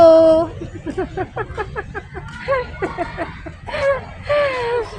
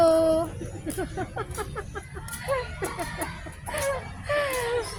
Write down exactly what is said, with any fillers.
Hello.